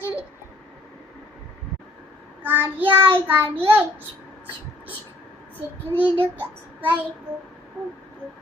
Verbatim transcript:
Kalian, kalian. Security look at